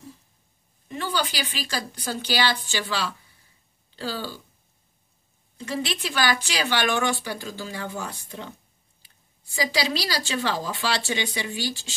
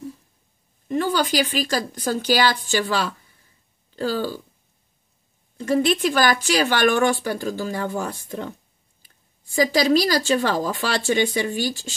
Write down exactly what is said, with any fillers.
nu vă fie frică să încheiați ceva. Gândiți-vă la ce e valoros pentru dumneavoastră. Se termină ceva, o afacere, servici